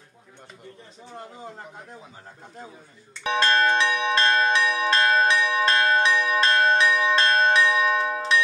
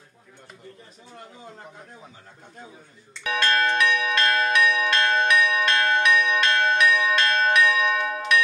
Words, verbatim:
(no speech)